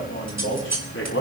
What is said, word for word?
On mulch. Wait, what?